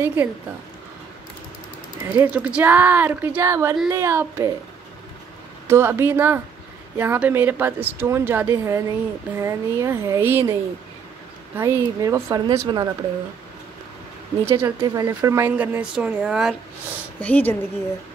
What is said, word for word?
नहीं खेलता। अरे रुक जा रुक जा, मर ले यहाँ पे। तो अभी ना यहाँ पे मेरे पास स्टोन ज़्यादा है नहीं है नहीं है, है ही नहीं भाई। मेरे को फर्नेस बनाना पड़ेगा। नीचे चलते पहले फिर माइन करने स्टोन। यार यही ज़िंदगी है।